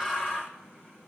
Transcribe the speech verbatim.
(no speech)